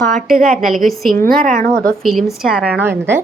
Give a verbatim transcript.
പാട്ടുകാരൻ അല്ലെങ്കിൽ സിംഗറാണോ അതോ ഫിലിം സ്റ്റാറാണോ എന്നത്